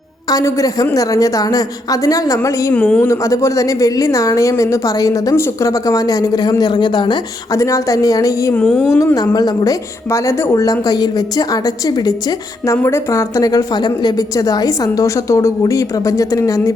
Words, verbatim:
അനുഗ്രഹം നിറഞ്ഞതാണ്. അതിനാൽ നമ്മൾ ഈ മൂന്നും, അതുപോലെ തന്നെ വെള്ളി നാണയം എന്ന് പറയുന്നതും ശുക്രഭഗവാന്റെ അനുഗ്രഹം നിറഞ്ഞതാണ്. അതിനാൽ തന്നെയാണ് ഈ മൂന്നും നമ്മൾ നമ്മുടെ വലത് ഉള്ളം കയ്യിൽ വെച്ച് അടച്ചു പിടിച്ച് നമ്മുടെ പ്രാർത്ഥനകൾ ഫലം ലഭിച്ചതായി സന്തോഷത്തോടു കൂടി ഈ പ്രപഞ്ചത്തിന് നന്ദി